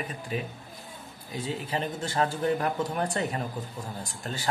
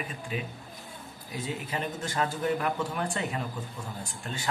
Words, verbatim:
ক্ষেত্রে এই যে এখানে কিন্তু সাহায্যকারী ভাব প্রথমে আছে, এখানেও প্রথমে আছে, তাহলে